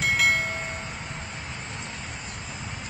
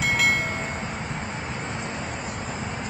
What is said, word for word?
(no speech)